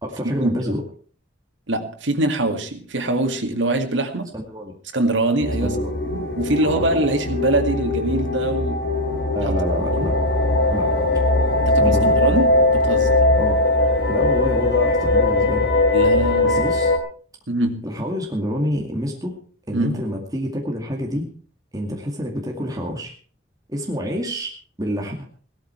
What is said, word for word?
اكتر حاجه بحبها. لا، في اتنين حواوشي، في حواوشي اللي هو عيش بلحمه اسكندراني. اسكندراني، ايوه صح. وفي اللي هو بقى العيش البلدي الجميل ده لا لا وتحط لا لا لحمه. لا. انت بتاكل اسكندراني؟ انت بتهزر. اه لا والله هو ده احسن حاجه بالنسبه لي. لا. بس بص، مم. الحواوشي الاسكندراني ميزته ان انت مم. لما بتيجي تاكل الحاجه دي انت بتحس انك بتاكل حواوشي. اسمه عيش باللحمه.